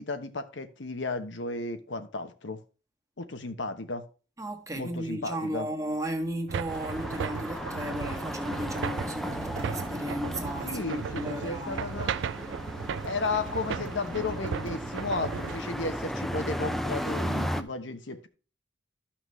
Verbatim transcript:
di pacchetti di viaggio e quant'altro. Molto simpatica, Ah, ok, molto quindi simpatica. diciamo hai unito l'utile al dilettevole facendo diciamo così tutta l'esperienza Sì, sì, sì, è singola. stata una... Era come se davvero vendessimo, invece di esserci poi dei collaboratori tipo agenzie più